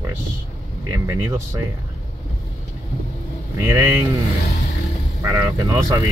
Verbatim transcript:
pues bienvenido sea. Miren, para los que no lo sabían,